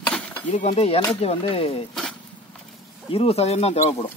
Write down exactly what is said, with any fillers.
இதுக்கு வந்து எனர்ஜி வந்து இருபது சதவீதம் தான் தேவைப்படும்.